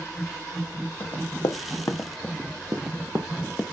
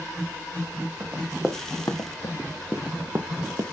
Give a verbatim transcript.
(no speech)